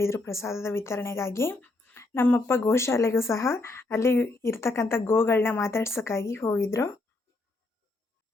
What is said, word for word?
ಇದ್ರ ಪ್ರಸಾದದ ವಿತರಣೆಗಾಗಿ. ನಮ್ಮಪ್ಪ ಗೋಶಾಲೆಗೂ ಸಹ ಅಲ್ಲಿ ಇರ್ತಕ್ಕಂಥ ಗೋಗಳನ್ನ ಮಾತಾಡ್ಸೋಕ್ಕಾಗಿ ಹೋಗಿದ್ರು.